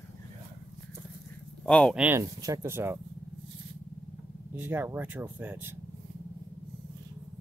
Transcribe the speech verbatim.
Oh, and check this out. He's got retrofits.